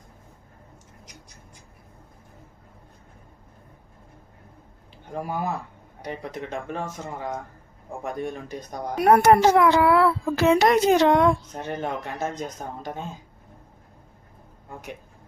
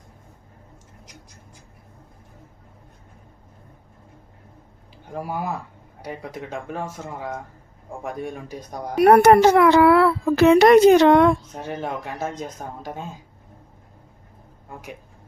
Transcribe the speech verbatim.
Hello మామ, అరే కొద్దిగా డబ్బులు అవసరం రా, ఒక పదివేలు ఉంటే ఇస్తావా? అంటున్నారా? ఒక గంటకి చేయరా? సరేలే, ఒక గంటకి చేస్తా, ఉంటానే. ఓకే.